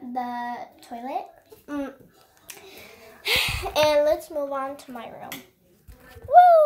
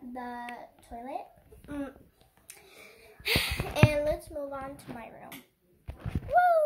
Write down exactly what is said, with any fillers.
the toilet. Mm. And let's move on to my room. Woo!